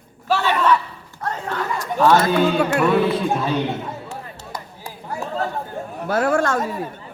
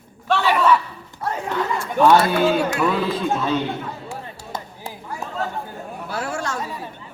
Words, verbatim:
आणि थोडीशी घाई बरोबर लावलेली.